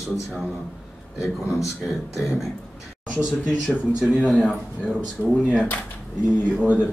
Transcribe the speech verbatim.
socijalno-ekonomske teme. Što se tiče funkcioniranja Europske unije i ove